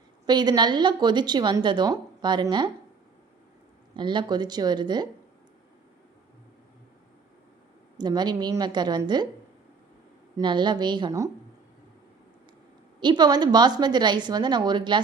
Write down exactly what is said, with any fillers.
இப்போ இது நல்லா கொதித்து வந்ததும் பாருங்கள், நல்லா கொதித்து வருது. இந்த மாதிரி மீன் மேக்கர் வந்து நல்லா வேகணும். இப்போ வந்து பாஸ்மதி ரைஸ் வந்து நான் ஒரு கிளாஸ்